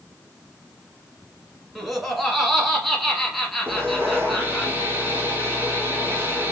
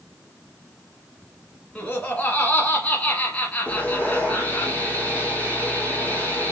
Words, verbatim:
(no speech)